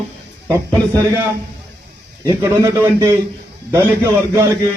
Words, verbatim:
తప్పనిసరిగా ఇక్కడ ఉన్నటువంటి దళిత వర్గాలకి